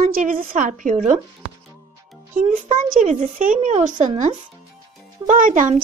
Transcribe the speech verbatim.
cevizi serpiyorum. Hindistan cevizi sevmiyorsanız badem,